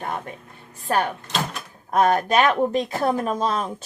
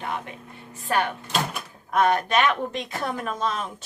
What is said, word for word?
of it. So uh, that will be coming along